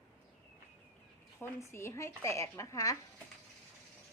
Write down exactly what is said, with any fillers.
คนสีให้แตกนะคะ